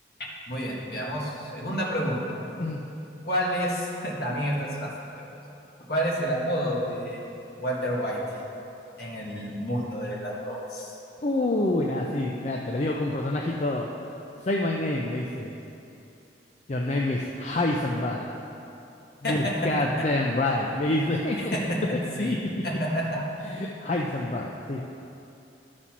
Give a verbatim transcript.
Muy bien, veamos. Segunda pregunta. ¿Cuál es, también esta es fácil, veamos. ¿Cuál es el apodo de Walter White en el mundo de las drogas? Uy, así, ya te lo digo con un personaje y todo. Say my name, le dice. Your name is Heisenberg. You're goddamn right, le dice. Sí. Heisenberg, sí.